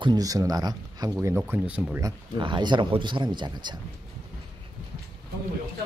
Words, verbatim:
노컷뉴스는 알아? 한국의 노컷뉴스 몰라? 아, 이 사람 호주 사람이잖아 참.